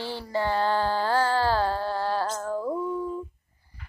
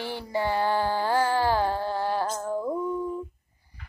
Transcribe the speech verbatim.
now.